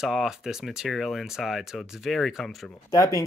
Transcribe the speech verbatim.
soft, this material inside, so it's very comfortable. That being